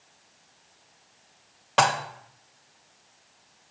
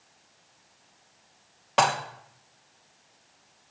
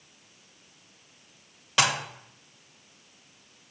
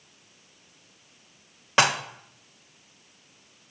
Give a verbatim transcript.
(no speech)